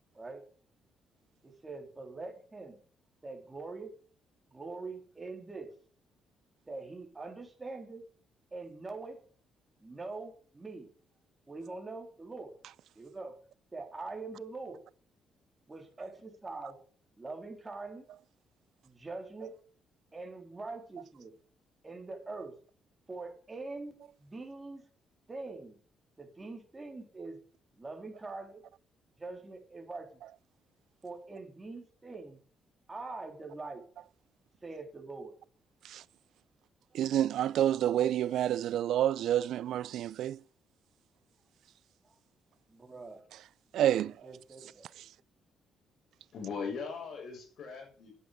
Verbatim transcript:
right? It says, but let him that glorieth glory in this, that he understandeth and knoweth, know me. What are you going to know? The Lord. Here we go. That I am the Lord, which exercise loving kindness, judgment, and righteousness in the earth. For in these things, that these things is loving kindness, judgment, and righteousness. For in these things I delight, saith the Lord. Isn't aren't those the weightier matters of the law, judgment, mercy, and faith? Bruh. Hey. Boy, y'all is crafty.